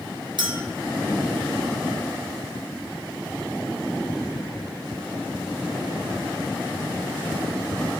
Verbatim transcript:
(no speech)